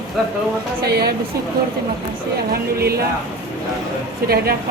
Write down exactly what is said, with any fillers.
Saya bersyukur, terima kasih, alhamdulillah sudah dapat.